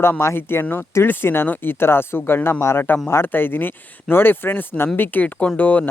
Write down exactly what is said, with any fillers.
ಕೂಡ ಮಾಹಿತಿಯನ್ನು ತಿಳಿಸಿ ನಾನು ಈ ಥರ ಹಸುಗಳನ್ನ ಮಾರಾಟ ಮಾಡ್ತಾ ಇದ್ದೀನಿ. ನೋಡಿ ಫ್ರೆಂಡ್ಸ್, ನಂಬಿಕೆ ಇಟ್ಕೊಂಡು